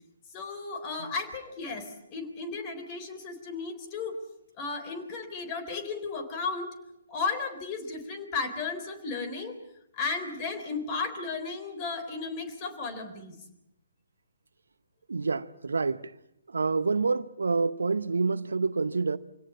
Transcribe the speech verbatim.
So uh, I think yes, in Indian education system needs to uh, inculcate or take into account all of these different patterns of learning and then impart learning uh, in a mix of all of these. Yeah, right. Uh, one more uh, points we must have to consider